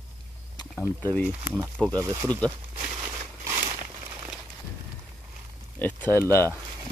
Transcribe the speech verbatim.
Antes vi unas pocas de fruta. Esta es la